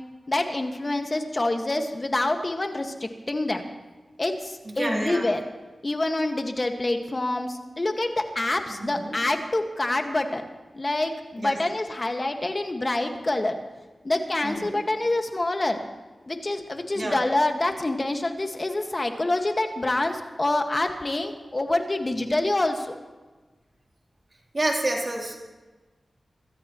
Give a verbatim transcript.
that influences choices without even restricting them. It's Yeah, yeah. everywhere, even on digital platforms. Look at the apps, the add to cart button. Like button Yes. is highlighted in bright color. The cancel button is a smaller, which is which is Yeah. duller. That's intentional. This is a psychology that brands uh, are playing over the digitally also. Yes, yes, yes.